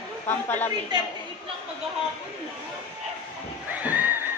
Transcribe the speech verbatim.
Pampalamig ng ulo.